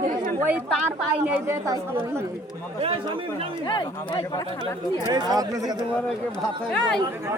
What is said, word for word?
ওই তার পাই নেই দে তাই কি হই এই এই এই কথা খালা তুই এই আপনি তোমার কে ভাত